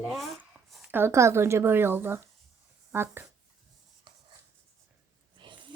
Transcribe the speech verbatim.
Kanka az önce böyle oldu. Bak.